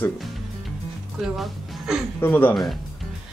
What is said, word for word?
すぐ。これはこれもダメ。